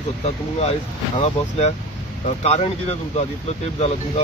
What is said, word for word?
सोदता तुमकां आयज हांगा बसल्या कारण कितें तुमचो इतलो तेंप जाला तुमकां